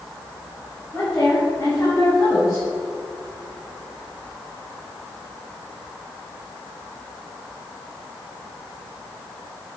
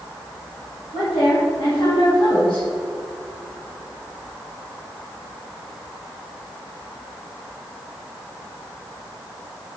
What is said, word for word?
Went there and found our clothes.